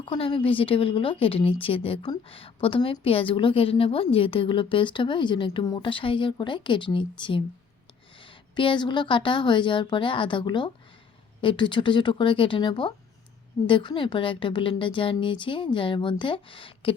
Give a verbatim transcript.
এখন আমি ভেজিটেবলগুলো কেটে নিচ্ছি। দেখুন প্রথমে পেঁয়াজগুলো কেটে নেব, যেহেতু এগুলো পেস্ট হবে এই জন্য একটু মোটা সাইজের করে কেটে নিচ্ছি। পেঁয়াজগুলো কাটা হয়ে যাওয়ার পরে আদাগুলো একটু ছোট ছোট করে কেটে নেব। দেখুন এরপরে একটা ব্লেন্ডার জার নিয়েছি, যার মধ্যে কেটে